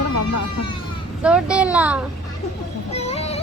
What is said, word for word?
Mamma. So, Dela.